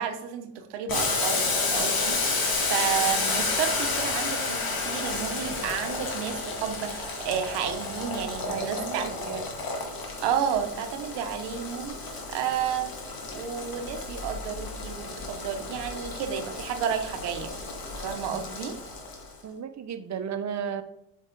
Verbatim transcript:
على أساس أنتِ بتختاري بقى أصحابِك فمش شرط يكون عندِك روتين إن أنتِ يبقى عندِك ناس صحاب آآ حقيقيين يعني مش بس آه، تعتمدي عليهم آآ وناس بيقدّروكِ وبتقدّري يعني كده يبقى في حاجة رايحة جاية، فاهمة قصدي؟ فاهماكِ جدًا، أنا